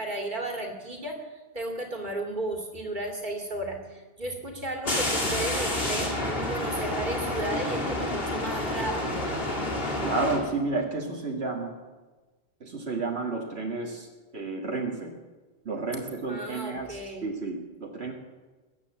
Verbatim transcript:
Para ir a Barranquilla tengo que tomar un bus y duran seis horas. Yo escuché algo que ustedes conocer varias ciudades y es mucho más rápido. Claro, sí, mira, es que eso se llama, eso se llaman los trenes eh, Renfe. Los Renfe son ah, trenes, okay. sí, sí, los trenes,